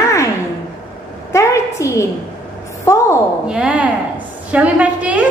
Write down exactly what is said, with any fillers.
nine, thirteen, four. Yes. Shall we match this?